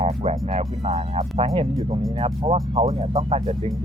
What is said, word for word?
แหวกแนวขึ้นมานะครับสาเหตุมันอยู่ตรงนี้นะครับเพราะว่าเขาเนี่ยต้องการจะดึง